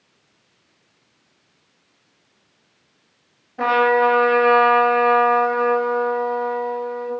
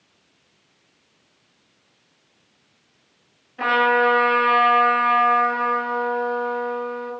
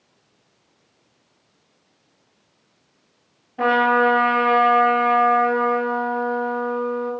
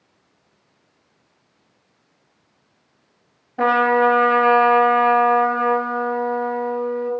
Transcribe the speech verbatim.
(no speech)